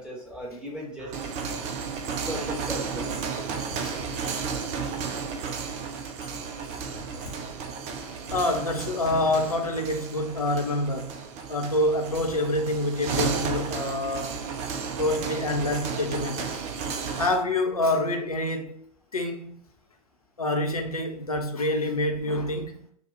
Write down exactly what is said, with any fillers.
cultures or even just social circles. Uh, that's uh, totally it's good. Uh, remember uh, to approach everything with a bit uh, closely and less judgment. Have you uh, read anything uh, recently that's really made you think?